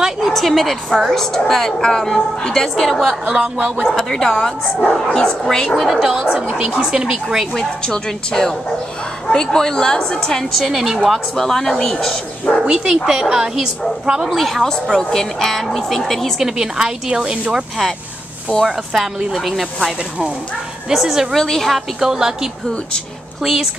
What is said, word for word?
Slightly timid at first, but um, he does get well, along well with other dogs. He's great with adults, and we think he's going to be great with children too. Big Boy loves attention, and he walks well on a leash. We think that uh, he's probably housebroken, and we think that he's going to be an ideal indoor pet for a family living in a private home. This is a really happy-go-lucky pooch. Please